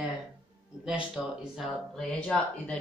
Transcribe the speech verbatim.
nešto iza leđa i da